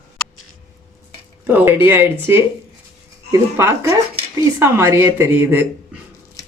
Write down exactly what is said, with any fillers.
இப்போ ரெடி ஆயிடுச்சு. இது பார்க்க பீஸா மாதிரியே தெரியுது.